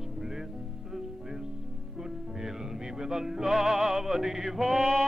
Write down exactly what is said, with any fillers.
bliss as this could fill me with a love divine.